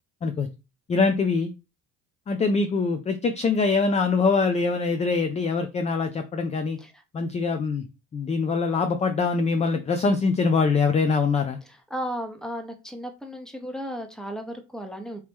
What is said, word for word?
అనుకోవచ్చు. ఇలాంటివి అంటే మీకు ప్రత్యక్షంగా ఏమైనా అనుభవాలు ఏమైనా ఎదురయ్యాయండి? ఎవరికైనా అలా చెప్పడం కానీ, మంచిగా హ్మ్, దీనివల్ల లాభపడ్డామని మిమ్మల్ని ప్రశంసించిన వాళ్ళు ఎవరైనా ఉన్నారా? ఆహ్, ఆహ్, నాకు చిన్నప్పటి నుంచి గూడా చాలా వరకు అలానే